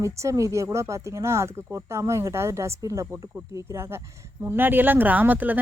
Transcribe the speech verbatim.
மிச்ச மீதியை கூட பார்த்திங்கன்னா அதுக்கு கொட்டாமல் எங்கிட்டாவது டஸ்ட்பினில் போட்டு கொட்டி வைக்கிறாங்க. முன்னாடியெல்லாம் கிராமத்தில் தான்